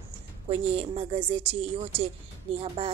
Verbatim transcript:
Kwenye magazeti yote ni habari